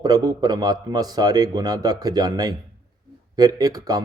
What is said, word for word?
ਪ੍ਰਭੂ ਪਰਮਾਤਮਾ ਸਾਰੇ ਗੁਨਾਹ ਦਾ ਖਜ਼ਾਨਾ ਹੀ ਫਿਰ ਇੱਕ ਕੰਮ